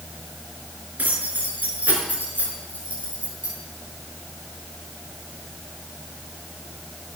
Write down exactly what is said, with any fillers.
(no speech)